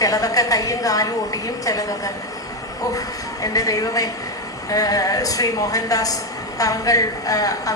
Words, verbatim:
ചിലതൊക്കെ കയ്യും കാലും ഒടിയും, ചിലതൊക്കെ ഓ എൻ്റെ ദൈവമേ. ശ്രീ മോഹൻദാസ് താങ്കൾ